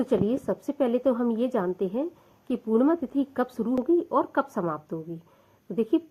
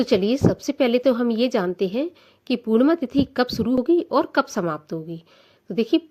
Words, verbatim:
तो चलिए सबसे पहले तो हम ये जानते हैं कि पूर्णिमा तिथि कब शुरू होगी और कब समाप्त होगी। तो देखिए